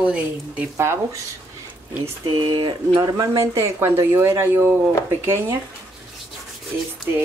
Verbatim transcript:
De, de pavos. Este, normalmente cuando yo era yo pequeña, este